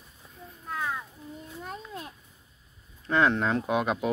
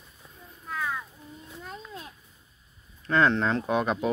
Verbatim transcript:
นั่นน้ำกอกระโป